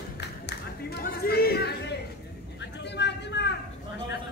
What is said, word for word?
Mati, mati.